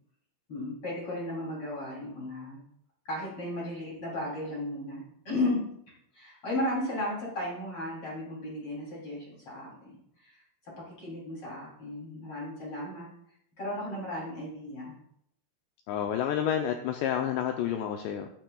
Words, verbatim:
Mm, puwede ko rin naman magawa yung mga kahit na yung maliliit na bagay lang muna. Uy, maraming salamat sa time mo, ha. Ang dami mong binigay na suggestion sa akin, sa pakikinig mo sa akin. Maraming salamat. Nagkaroon ako ng maraming idea. Oo, walang anuman at masaya ako na nakatulong ako sa'yo.